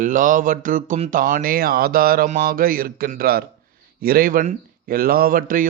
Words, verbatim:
எல்லாவற்றுக்கும் தானே ஆதாரமாக இருக்கின்றார். இறைவன் எல்லாவற்றையும்